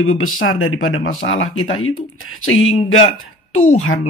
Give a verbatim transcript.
lebih besar daripada masalah kita itu. Sehingga Tuhan